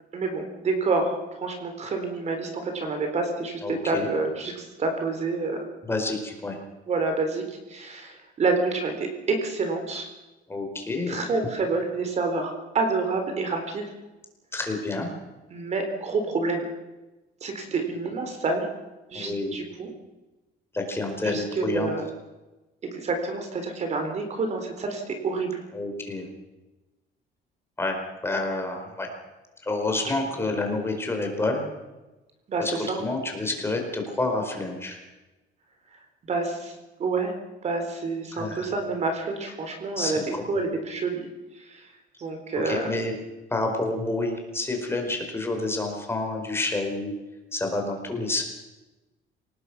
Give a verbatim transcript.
Mais bon, décor, franchement très minimaliste. En fait, il y en avait pas, c'était juste des tables, OK. heu, juxtaposées, heu Basique, ouais. voilà, basique. La nourriture était excellente, OK. très, très bonne, les serveurs adorables et rapides. Très bien. Mais gros problème, c'est que c'était une immense salle, juste Oui. du coup La clientèle puisque, bruyante. heu exactement, c'est-à-dire qu'il y avait un écho dans cette salle, c'était horrible. OK. Ouais, bah, ouais. Du Heureusement que la nourriture est bonne Bah, parce c'est ça. qu'autrement tu risquerais de te croire à Flunch. Bah c ouais, bah, c'est c'est un peu ça, même à Flunch, franchement, heu, C'est com l'écho, elle était plus jolie. Donc OK, heu mais par rapport au bruit, tu sais Flunch, il y a toujours des enfants, du chahut, ça va dans tous les s